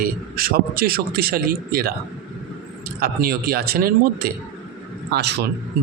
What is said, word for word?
সবচেয়ে শক্তিশালী এরা। আপনিও কি আছেন এর মধ্যে? আসুন